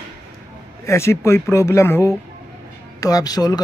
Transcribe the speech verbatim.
ऐसी कोई प्रॉब्लम हो तो आप सोल्व